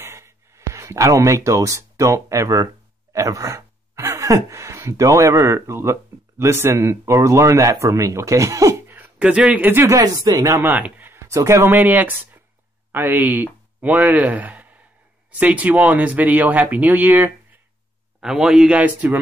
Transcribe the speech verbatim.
I don't make those. Don't ever, ever, don't ever l listen or learn that from me, okay? Because it's your guys' thing, not mine. So, Kevomaniacs, I wanted to say to you all in this video, Happy New Year. I want you guys to remember